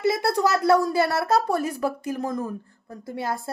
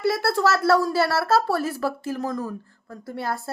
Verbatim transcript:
आपल्यातच वाद लावून देणार का पोलीस बघतील म्हणून? पण तुम्ही असं